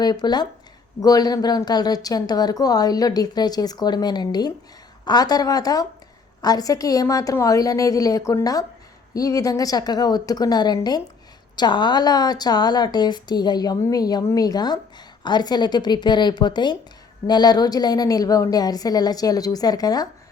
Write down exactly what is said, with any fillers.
వైపులా golden brown colour వచ్చేంత వరకు ఆయిల్లో డీప్ ఫ్రై చేసుకోవడమేనండి. ఆ తర్వాత అరిసెకి ఏమాత్రం ఆయిల్ అనేది లేకుండా ఈ విధంగా చక్కగా ఒత్తుకున్నారండి. చాలా చాలా టేస్టీగా యమ్మీ యమ్మీగా అరిసెలు అయితే ప్రిపేర్ అయిపోతాయి. నెల రోజులైనా నిల్వ ఉండే అరిసెలు ఎలా చేయాలో చూశారు కదా.